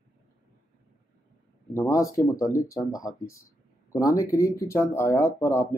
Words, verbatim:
नमाज के मुतालिक चंद अहादीस। कुरान करीम की चंद आयात पर आपने